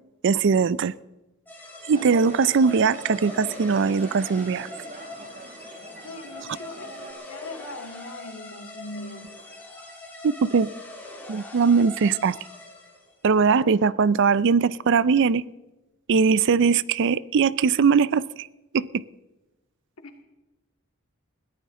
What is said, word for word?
de accidentes. Y tiene educación vial, que aquí casi no hay educación vial. Sí, porque solamente es aquí. Pero me da risa cuando alguien de fuera viene y dice, dice que, y aquí se maneja así.